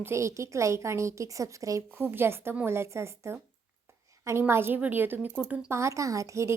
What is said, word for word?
तुमचे एक एक लाईक आणि एक एक सबस्क्राईब खूप जास्त मोलाचं असतं आणि माझे व्हिडिओ तुम्ही कुठून पाहत आहात हे